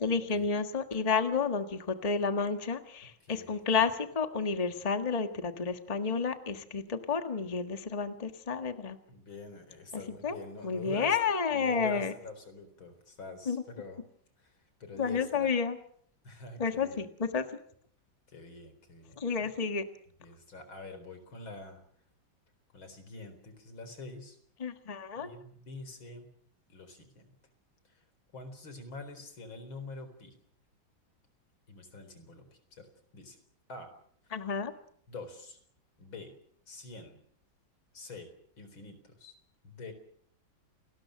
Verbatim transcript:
El ingenioso hidalgo Don Quijote de la Mancha es un clásico universal de la literatura española escrito por Miguel de Cervantes Saavedra. Bien, Así estás que, bien, no, muy no dudas, no dudas en bien. absoluto. Estás, pero, pero Ya yo diez, ¿eh? sabía. Pues Qué bien, así, pues así. qué bien, qué bien. Sigue, sigue. Listo. A ver, voy con la, con la siguiente, que es la seis. Ajá. Y dice lo siguiente. ¿Cuántos decimales tiene el número pi? Y muestra el símbolo pi, ¿cierto? Dice A, Ajá. dos, B, cien, C, infinitos, D,